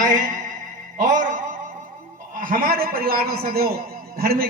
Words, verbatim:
है और हमारे परिवार में सदैव धार्मिक